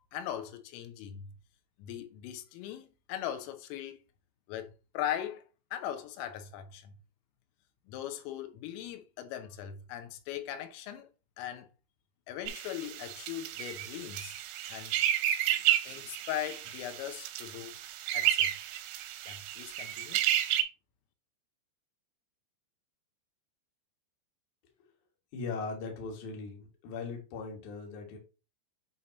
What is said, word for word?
and also changing the destiny and also filled with pride and also satisfaction. Those who believe themselves and stay connection and eventually achieve their dreams and inspire the others to do at same. Yeah, please continue. Yeah, that was really valid point uh, that you